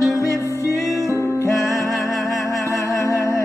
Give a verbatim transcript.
if you can.